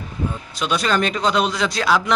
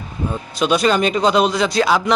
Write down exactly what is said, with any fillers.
তো দর্শক আমি একটা কথা বলতে চাচ্ছি, আদনান